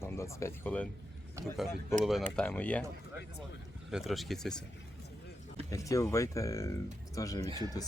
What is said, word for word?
Там двадцять п'ять хвилин. Тут кажуть, половина тайму є. Я трошки цися. Я хотів вийти, теж відчути